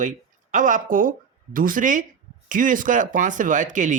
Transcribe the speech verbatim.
गई। अब आपको दूसरे क्यू स्क्वायर पाँच से विभाजित के लिए